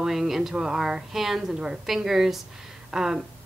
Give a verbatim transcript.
going into our hands, into our fingers. Um,